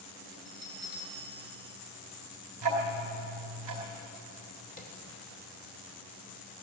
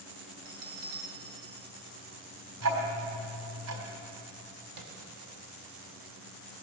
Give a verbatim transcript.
(no speech)